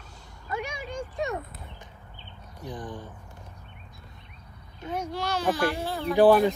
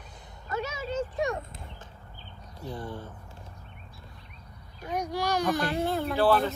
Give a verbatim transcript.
Oh, there is two. Yeah. Where's Mama? Okay, Mommy, you don't want to